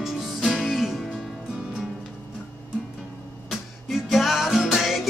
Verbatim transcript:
You see, you gotta make